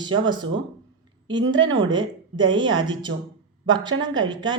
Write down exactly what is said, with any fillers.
വിശ്വവസു ഇന്ദ്രനോട് ദയ യാചിച്ചു. ഭക്ഷണം കഴിക്കാൻ